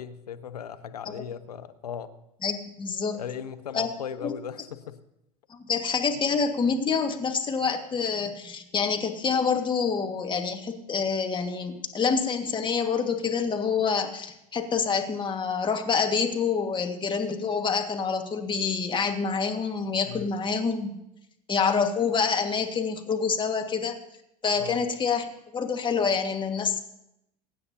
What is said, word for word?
شايفها حاجة عادية ف آه. أيوه بالضبط. يعني إيه المجتمع الطيب أوي ده؟ كانت حاجة فيها كوميديا وفي نفس الوقت يعني كانت فيها برضه يعني حت يعني لمسة إنسانية برضه كده، اللي هو حتّة ساعة ما راح بقى بيته والجيران بتوعه بقى كانوا على طول بي قاعد معاهم وياكل إمم. معاهم، يعرّفوه بقى أماكن يخرجوا سوا كده، فكانت آه. فيها حتّة برضه حلوة يعني إن الناس